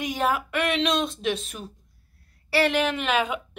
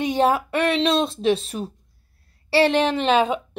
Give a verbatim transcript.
Il y a un ours dessous. Hélène la,